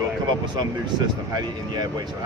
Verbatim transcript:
We'll come up with some new system. How do you, and yeah, wait, so